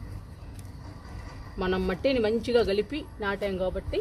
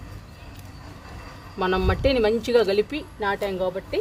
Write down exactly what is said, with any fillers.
మనం మట్టిని మంచిగా కలిపి నాటాం కాబట్టి